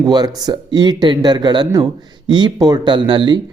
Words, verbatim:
works ಈ ಟೆಂಡರ್ಗಳನ್ನು ಈ ಪೋರ್ಟಲ್ನಲ್ಲಿ